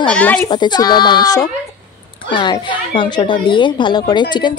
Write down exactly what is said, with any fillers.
আর glass পাতে ছিল মাংস আর মাংসটা দিয়ে ভালো করে চিকেন